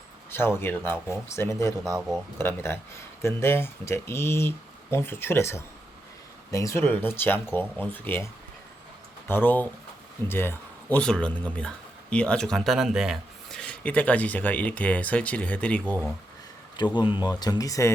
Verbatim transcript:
샤워기에도 나오고 세면대에도 나오고 그럽니다. 근데 이제 이 온수출에서 냉수를 넣지 않고 온수기에 바로 이제 온수를 넣는 겁니다. 이 아주 간단한데 이때까지 제가 이렇게 설치를 해드리고 조금 뭐 전기세